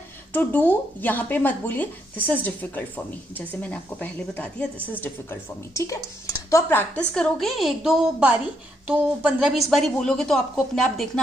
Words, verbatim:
To do यहाँ पे मत बोलिए this is difficult for me, जैसे मैंने आपको पहले बता दिया this is difficult for me, ठीक है। तो आप प्रैक्टिस करोगे एक दो बारी, तो पंद्रह बीस बारी बोलोगे तो आपको अपने आप देखना